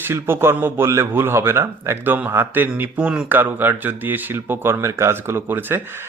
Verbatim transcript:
শিল্পকর্ম বললে ভুল হবে না, একদম হাতের নিপুণ কারুকার্য দিয়ে শিল্পকর্মের কাজগুলো করেছে।